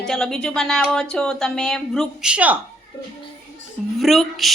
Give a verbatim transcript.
ચલો બીજું બનાવો છો તમે વૃક્ષ. વૃક્ષ